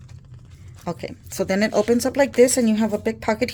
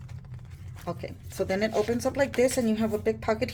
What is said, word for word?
Okay, so then it opens up like this and you have a big pocket